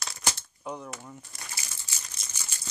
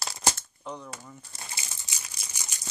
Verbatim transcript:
other one.